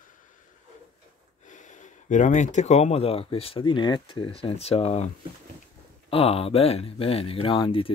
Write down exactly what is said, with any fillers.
veramente comoda questa dinette, senza... Ah, bene, bene, grandi